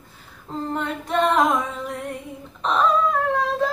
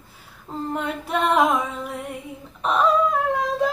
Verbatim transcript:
My darling, oh